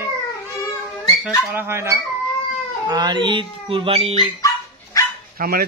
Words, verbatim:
সবসময় করা হয় না। আর ঈদ কুরবানি খামারে